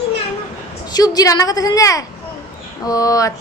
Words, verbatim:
সবজি রান্না করতেছেন যে? ও